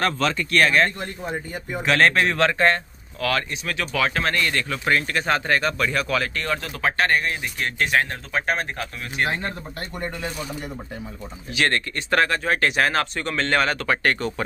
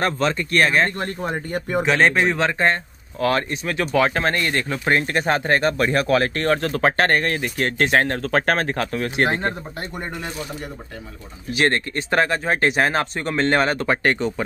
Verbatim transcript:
Work किया गया है, वाली क्वालिटी है, प्योर गले पे भी वर्क है। और इसमें जो बॉटम है ना, ये देख लो प्रिंट के साथ रहेगा, बढ़िया क्वालिटी। और जो दुपट्टा रहेगा ये देखिए डिजाइनर दुपट्टा मैं दिखाता हूँ, ये देखिए इस तरह का जो है डिजाइन आपसे को मिलने वाला है दुपट्टे के ऊपर।